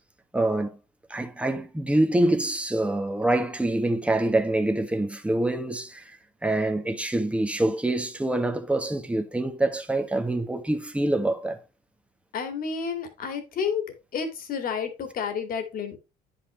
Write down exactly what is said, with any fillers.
Uh, I, I do you think it's uh, right to even carry that negative influence and it should be showcased to another person? Do you think that's right? I mean, what do you feel about that? I mean, I think it's right to carry that